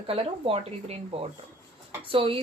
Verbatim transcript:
Colour bottle green border. So ఈ